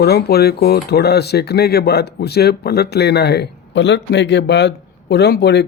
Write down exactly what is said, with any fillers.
पुरम पोरे को थोड़ा सेकने के बाद उसे पलट लेना है। पलटने के बाद पुरम पोरे